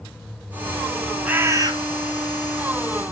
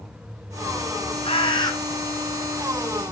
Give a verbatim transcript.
(no speech)